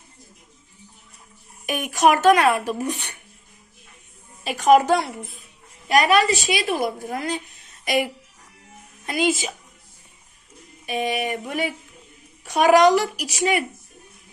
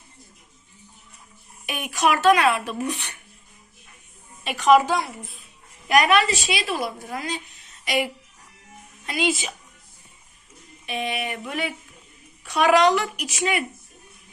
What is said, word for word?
E, kardan herhalde buz. E kardan buz. Ya herhalde şey de olabilir. Hani e, hani hiç e, böyle karanlık içine